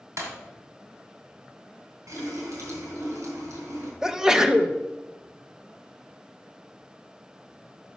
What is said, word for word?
(no speech)